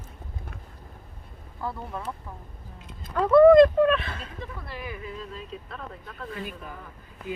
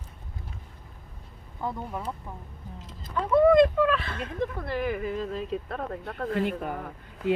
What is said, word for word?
아 너무 말랐다. 음. 아이고 예뻐라. 이게 핸드폰을 왜 이렇게 따라다닌다. 그러니까.